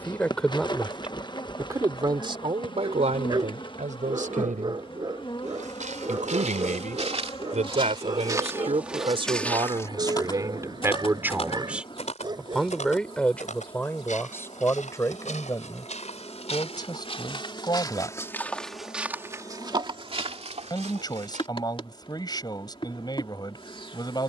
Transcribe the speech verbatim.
Feet I could not lift. I could advance only by gliding them as though skating. Including, maybe, the death of an obscure professor of modern history named Edward Chalmers. Upon the very edge of the flying blocks squatted Drake and Bentley, grotesquely frog-like. Random choice among the three shows in the neighborhood was about